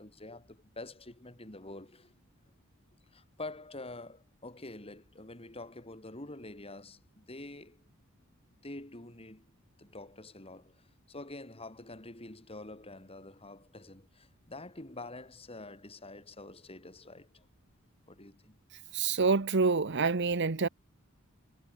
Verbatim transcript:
hospitals, they have the best treatment in the world. But uh, okay, let when we talk about the rural areas, they they do need the doctors a lot. So again, half the country feels developed and the other half doesn't. That imbalance uh, decides our status, right? What do you think? So true. I mean, in terms